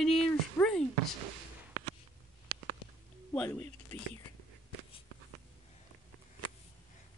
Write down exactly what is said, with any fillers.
Indian Springs. Why do we have to be here?